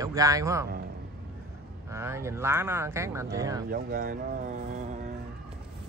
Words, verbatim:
Dấu gai đúng không? À. À, nhìn lá nó khác nè anh chị ha. Dấu gai nó